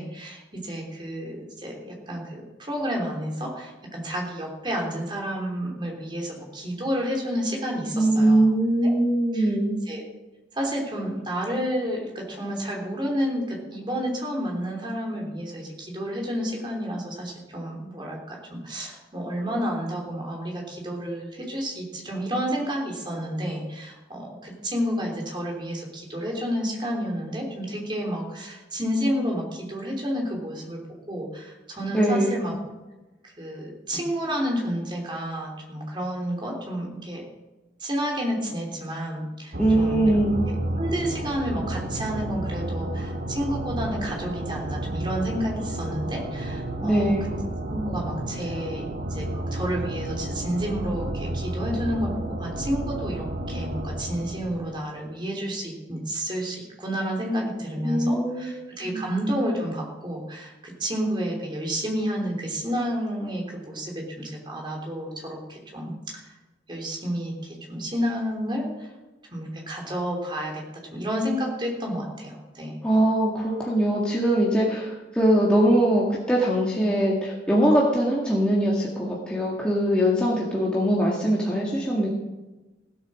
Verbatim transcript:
이제 그 이제 약간 그 프로그램 안에서 약간 자기 옆에 앉은 사람을 위해서 뭐 기도를 해 주는 시간이 있었어요. 근데 음. 이제 사실 좀 나를 그러니까 정말 잘 모르는 그 이번에 처음 만난 사람을 위해서 이제 기도를 해 주는 시간이라서 사실 좀 뭐랄까 좀 뭐 '얼마나 안다고 막 아 우리가 기도를 해줄 수 있지.' 좀 이런 생각이 있었는데 어 그 친구가 이제 저를 위해서 기도를 해 주는 시간이었는데 좀 되게 막 진심으로 막 기도를 해 주는 그 모습을 보고 저는 사실 네. 막 그 친구라는 존재가 좀 그런 것 좀 이렇게 친하게는 지냈지만 좀 음. 이렇게 힘든 시간을 뭐 같이 하는 건 그래도 '친구보다는 가족이지 않나.' 좀 이런 생각이 있었는데 어 그 네. 친구가 막 제 이제 막 저를 위해서 진짜 진심으로 이렇게 기도해 주는 걸 보고 '아 친구도 이렇게 뭔가 진심으로 나를 위해 줄 수 있 있을 수 있구나.'라는 생각이 들으면서 음. 되게 감동을 좀 받고 그 친구의 그 열심히 하는 그 신앙의 그 모습에 좀 제가 '아 나도 저렇게 좀 열심히 이렇게 좀 신앙을 좀 이렇게 가져 봐야겠다.' 좀 이런 생각도 했던 것 같아요. 네. 아 그렇군요. 지금 이제 그 너무 그때 당시에 영화 같은 한 장면이었을 것 같아요. 그 연상되도록 너무 말씀을 잘 해 주셨네요.